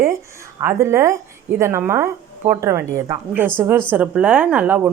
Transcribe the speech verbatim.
அதில் இதை நம்ம போட்டுற வேண்டியது தான். இந்த சுகர் சிரப்பில் நல்லா